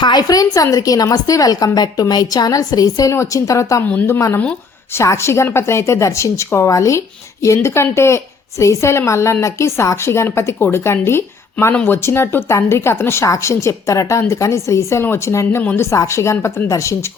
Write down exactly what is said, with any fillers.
Hi friends, అందరికీ నమస్తే. Welcome back to my channel. Srisailam వచ్చిన తర్వాత ముందు మనము సాక్షి గణపతిని అయితే దర్శించుకోవాలి. ఎందుకంటే శ్రీశైలం మల్లన్నకి సాక్షి గణపతి కొడుకండి. మనం వచ్చినట్టు తండ్రికి అతను సాక్ష్యం చెప్తారట. అందుకని శ్రీశైలం వచ్చిన వెంటనే ముందు సాక్షి గణపతిని దర్శించుకో